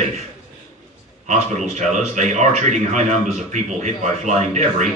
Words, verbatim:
Hospitals tell us they are treating high numbers of people hit by flying debris